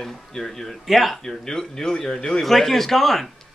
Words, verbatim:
You're you're yeah. You're new new you're newly. Clicking is gone.